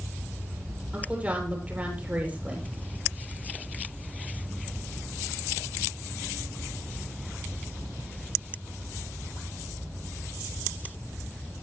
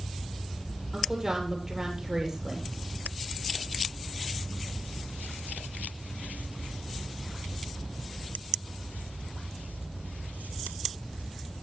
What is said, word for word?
Uncle John looked around curiously.